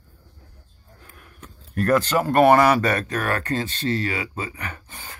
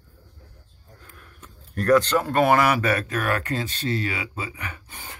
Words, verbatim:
You got something going on back there I can't see yet, but